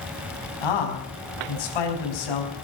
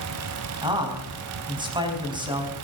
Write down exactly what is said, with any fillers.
Ah, in spite of himself,